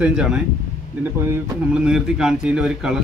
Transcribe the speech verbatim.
Change ആണ്. ഇതിൻ്റെ ഇപ്പോൾ നമ്മൾ നേരത്തെ കാണിച്ചതിൻ്റെ ഒരു കളർ